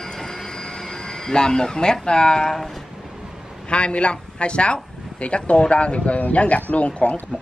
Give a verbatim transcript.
làm một mét hai mươi lăm hai mươi sáu thì chắc tô ra thì dán gạch luôn khoảng một